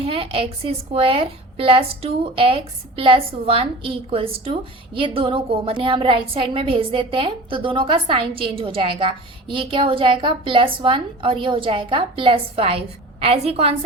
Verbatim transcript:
है x square plus two x plus one equals to, ये दोनों को मतलब हम राइट साइड में भेज देते हैं तो दोनों का साइन चेंज हो जाएगा। ये क्या हो जाएगा प्लस वन और ये हो जाएगा प्लस फाइव। एज ये कौन सा